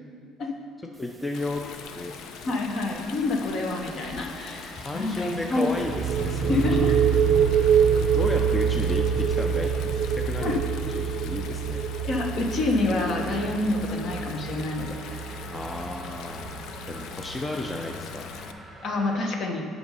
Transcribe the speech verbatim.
ちょっと行ってみようってはいはい。なんだこれはみたいな。単純で可愛いですね、すごい。どうやって宇宙で生きてきたんだいって聞きたくなる。いいですね。いや、宇宙にはダイヤモンドとかないかもしれないので。ああ、でも星があるじゃないですか。ああ、まあ確かに。